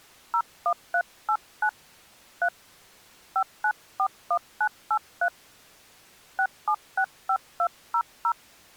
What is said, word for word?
(no speech)